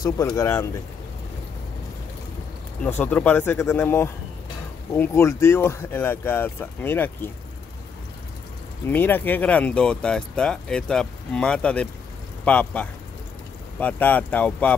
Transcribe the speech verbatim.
súper grande. Nosotros parece que tenemos un cultivo en la casa. Mira aquí. Mira qué grandota está esta mata de papa, patata o papa.